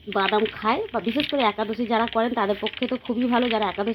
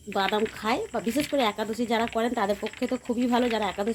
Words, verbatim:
বাদাম খায়, বা বিশেষ করে একাদশী যারা করেন তাদের পক্ষে তো খুবই ভালো, যারা একাদশী